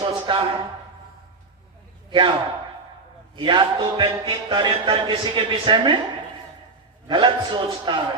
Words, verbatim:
सोचता है क्या या तो व्यक्ति तरह तरह किसी के विषय में गलत सोचता है,